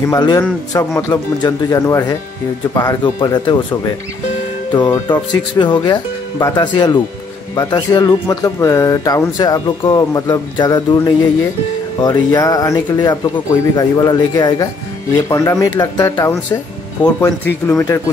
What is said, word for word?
Himalayan सब मतलब जंतु जानवर है, ये जो पहाड़ के ऊपर रहते हैं वो सब है। तो टॉप सिक्स पे हो गया बतासिया लूप। बतासिया लूप मतलब टाउन से आप लोग को मतलब ज़्यादा दूर नहीं है ये, और यहाँ आने के लिए आप लोग को कोई भी गाड़ी वाला लेके आएगा। ये पंद्रह मिनट लगता है टाउन से, चार पॉइंट तीन किलोमीटर कुछ